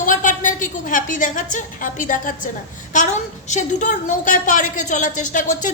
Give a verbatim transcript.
তোমার পার্টনার কি খুব হ্যাপি দেখাচ্ছে? হ্যাপি দেখাচ্ছে না, কারণ সে দুটো নৌকায় পা রেখে চলার চেষ্টা করছে।